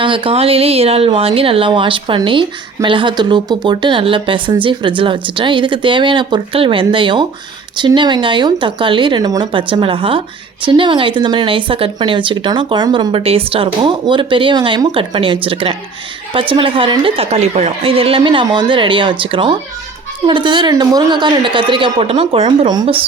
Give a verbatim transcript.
நாங்கள் காலையிலே இறால் வாங்கி நல்லா வாஷ் பண்ணி மிளகாத்தூள் உப்பு போட்டு நல்லா பிசைஞ்சு ஃப்ரிட்ஜில் வச்சுட்டேன். இதுக்கு தேவையான பொருட்கள் வெந்தயம், சின்ன வெங்காயம், தக்காளி, ரெண்டு மூணு பச்சை மிளகாய். சின்ன வெங்காயத்தை இந்த மாதிரி நைஸாக கட் பண்ணி வச்சுக்கிட்டோன்னா குழம்பு ரொம்ப டேஸ்ட்டாக இருக்கும். ஒரு பெரிய வெங்காயமும் கட் பண்ணி வச்சுருக்கிறேன். பச்சை மிளகாய் ரெண்டு, தக்காளி பழம், இது எல்லாமே நாம் வந்து ரெடியாக வச்சுக்கிறோம். அடுத்தது ரெண்டு முருங்கைக்காய், ரெண்டு கத்திரிக்காய் போட்டோன்னா குழம்பு ரொம்ப